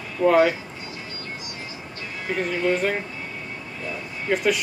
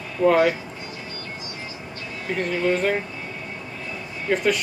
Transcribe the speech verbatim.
Why? Because you're losing? Yeah. You have to